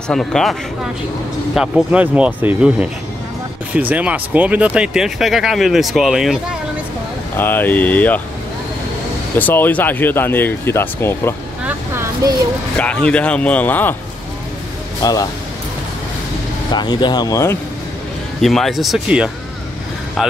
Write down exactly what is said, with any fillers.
Passar no caixa? Daqui a pouco nós mostramos aí, viu, gente? Fizemos as compras, ainda tem tempo de pegar a Camila na escola ainda. Pegar ela na escola. Aí, ó. Pessoal, o exagero da nega aqui das compras, ó. Ah, tá, meu. Carrinho derramando lá, ó. Olha lá. Carrinho derramando. E mais isso aqui, ó.